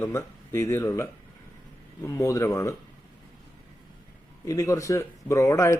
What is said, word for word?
എന്ന രീതിയിലുള്ള മോതിരമാണ്. ഇനി കുറച്ച് ബ്രോഡായിട്ട്